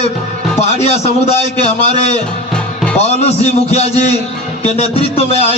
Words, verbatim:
पहाड़िया समुदाय के हमारे पौलुस जी मुखिया जी के नेतृत्व में आई